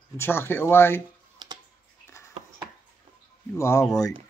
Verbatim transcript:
and chuck it away. You are right.